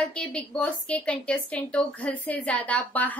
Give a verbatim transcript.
के big boss के contestant तो घर से ज्यादा बाहर